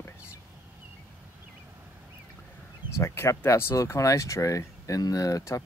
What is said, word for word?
So I kept that silicone ice tray in the Tupperware